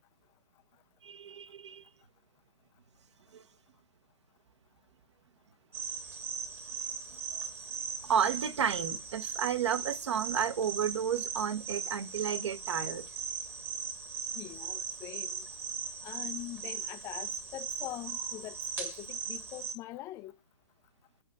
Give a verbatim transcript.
All the time. If I love a song, I overdose on it until I get tired. Yeah, same. And then attach that song to that specific week of my life.